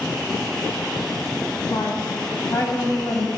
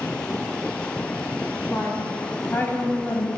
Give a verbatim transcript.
Wow.